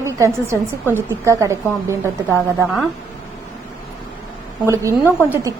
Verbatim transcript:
Consistency கொஞ்சம் திக்காக கிடைக்கும் அப்படின்றதுக்காக தான். உங்களுக்கு இன்னும் கொஞ்சம் திக்